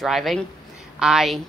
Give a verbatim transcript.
driving. I